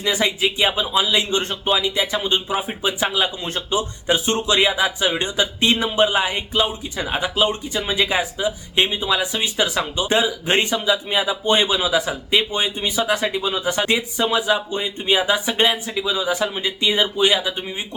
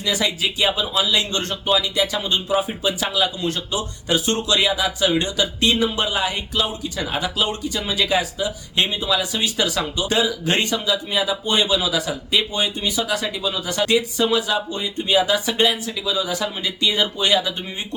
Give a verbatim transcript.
Business आहेत जे की आपण ऑनलाईन करू शकतो आणि त्याच्यामधून प्रॉफिट पण चांगला कमवू शकतो. तर सुरू करूयात आजचा व्हिडिओ. तर तीन नंबरला आहे क्लाउड किचन. आता क्लाउड किचन म्हणजे काय असतं हे मी तुम्हाला सविस्तर सांगतो. तर घरी समजा तुम्ही आता पोहे बनवत असाल, ते पोहे तुम्ही स्वतःसाठी बनवत असाल, तेच समजा पोहे तुम्ही आता सगळ्यांसाठी बनवत असाल, म्हणजे ते जर पोहे आता तुम्ही विकू